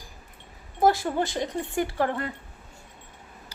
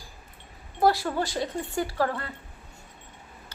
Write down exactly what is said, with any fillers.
বসো বসো, এখানে সিট করো। হ্যাঁ